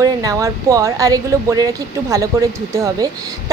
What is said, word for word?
করে নেওয়ার পর আর এগুলো বলে রাখি একটু ভালো করে ধুতে হবে।